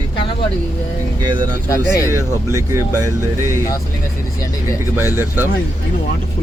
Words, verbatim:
కనబడి ఇంకేదైనా చూసి పబ్లిక్ బయలుదేరి ఇంటికి బయలుదేరుతాం.